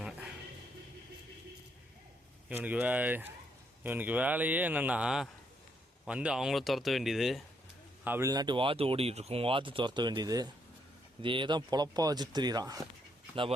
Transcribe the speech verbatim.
இவனுக்கு வே இவனுக்கு வேலையே என்னென்னா வந்து அவங்கள துரத்த வேண்டியது, அப்படி இல்லாட்டி வாத்து ஓடிக்கிட்டு இருக்கும், வாத்து துரத்த வேண்டியது, இதே தான் பொழப்பாக வச்சுட்டு திரியிறான்.